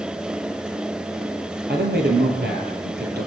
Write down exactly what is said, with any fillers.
I then made a notepad, kept a